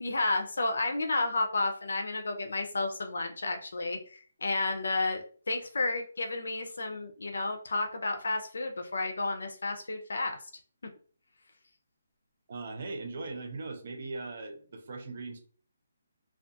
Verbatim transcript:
Yeah, so I'm gonna hop off and I'm gonna go get myself some lunch actually. And uh, thanks for giving me some, you know, talk about fast food before I go on this fast food fast. Uh, hey, enjoy, and like, who knows? Maybe uh, the fresh ingredients